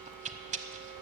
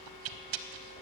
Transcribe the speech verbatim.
(no speech)